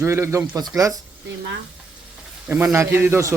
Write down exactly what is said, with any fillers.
જોઈ લો એકદમ first class. એમાં એમાં નાખી દીધો